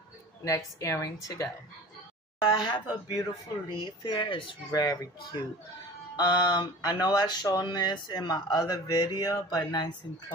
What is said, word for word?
Next earring to go. I have a beautiful leaf here. It's very cute. Um, I know I've shown this in my other video, but nice and close.